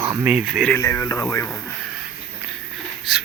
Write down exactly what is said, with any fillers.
mummy వేరే level రా పోయి